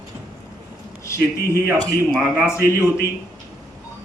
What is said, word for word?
शेती ही आपली मागासलेली होती.